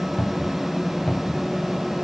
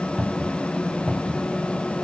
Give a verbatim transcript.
(no speech)